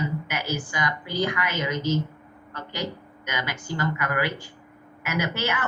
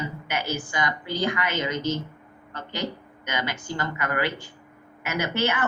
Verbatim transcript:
that is uh, pretty high already, okay, the maximum coverage, and the payout